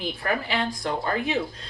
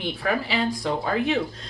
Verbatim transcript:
meat from, and so are you.